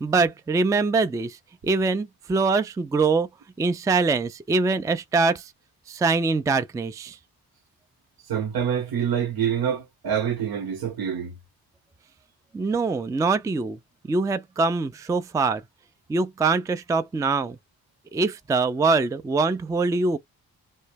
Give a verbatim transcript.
But remember this, even flowers grow in silence, even stars shine in darkness. Sometimes I feel like giving up everything and disappearing. No, not you. You have come so far. You can't stop now. If the world won't hold you,